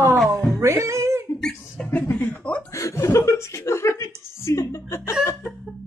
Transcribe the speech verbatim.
Oh, really? What? That was crazy.